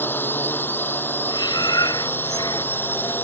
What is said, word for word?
(no speech)